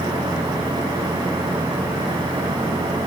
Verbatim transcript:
(no speech)